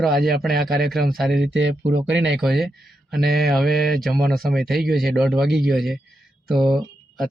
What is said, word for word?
આજે આપણે આ કાર્યક્રમ સારી રીતે પૂરો કરી નાખ્યો છે અને હવે જમવાનો સમય થઈ ગયો છે, દોઢ વાગી ગયો છે. તો